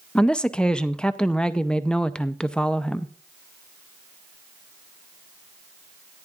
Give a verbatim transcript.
On this occasion, Captain Wragge made no attempt to follow him.